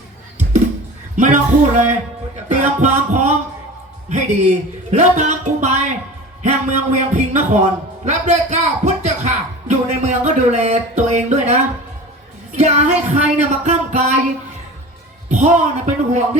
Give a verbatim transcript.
ไม่ต้องพูดเลยเตรียมความพร้อมให้ดีแล้วตามกูไปแห่งเมืองเวียงพิงนครรับด้วยเก้าพุทธเจ้าค่ะอยู่ในเมืองก็ดูแลตัวเองด้วยนะอย่าให้ใครเนี่ยมาก้ำกายพ่อเนี่ยเป็นห่วง